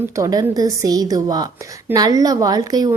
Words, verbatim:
தொடர்ந்து செய்து வா. நல்ல வாழ்க்கை